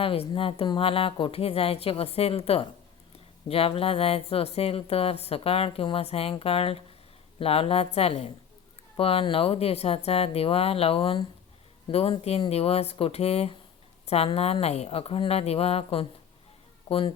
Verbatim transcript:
विझणार. तुम्हाला कुठे जायचे असेल तर, जॉबला जायचं असेल तर सकाळ किंवा सायंकाळ लावला चालेल. पण नऊ दिवसाचा दिवा लावून दोन तीन दिवस कुठे चालणार नाही. अखंड दिवा कोण कोण